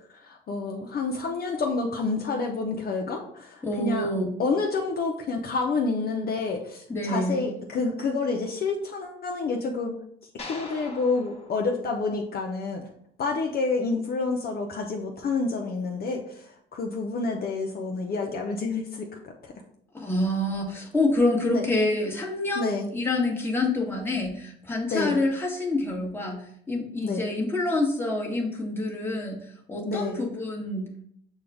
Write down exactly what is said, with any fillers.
어 한 삼 년 정도 감찰해 본 결과 그냥 어. 어느 정도 그냥 감은 있는데 네. 자세히 그 그거를 이제 실천하는 게 쪼금 힘들고 어렵다 보니까는 빠르게 인플루언서로 가지 못하는 점이 있는데 그 부분에 대해서 오늘 이야기하면 재밌을 것 같아요. 아. 어 그럼 네. 그렇게 삼 네. 년이라는 기간 동안에 네. 관찰을 하신 결과 이 이제 네. 인플루언서인 분들은 어떤 네. 부분